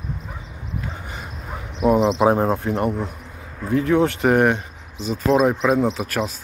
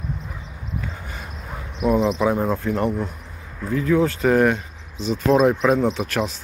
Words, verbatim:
Мога да направим едно финално видео. Ще затворя и предната част